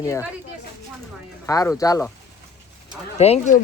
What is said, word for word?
સારું ચાલો thank you.